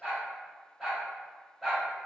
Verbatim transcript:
(no speech)